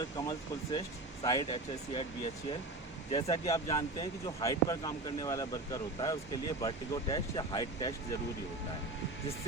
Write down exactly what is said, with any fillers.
कमल Kulshreshtha, site H S C eight B H E L. जैसा कि आप जानते हैं कि जो हाइट पर काम करने वाला वर्कर होता है उसके लिए वर्टिगो टेस्ट या हाइट टेस्ट ज़रूरी होता है, जिससे